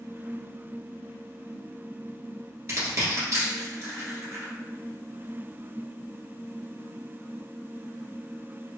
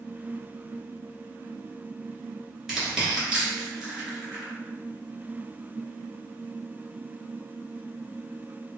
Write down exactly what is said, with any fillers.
(no speech)